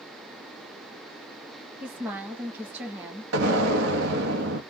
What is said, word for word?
He smiled and kissed her hand.